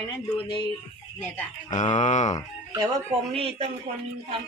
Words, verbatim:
นั่นดูในเน็ตอ่ะอ๋อแต่ว่ากรงนี่ต้องคนทำ